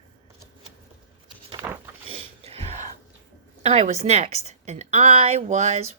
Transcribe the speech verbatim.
I was next, and I was